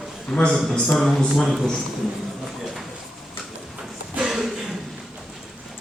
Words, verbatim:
Немає запитань. Ставлю на голосування, прошу підтримати.